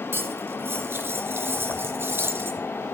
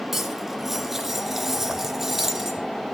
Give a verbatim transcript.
(no speech)